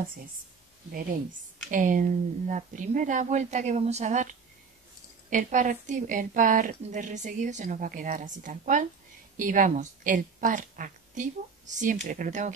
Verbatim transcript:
Entonces, veréis, en la primera vuelta que vamos a dar, el par activo, el par de reseguido se nos va a quedar así tal cual, y vamos, el par activo, siempre que lo tengo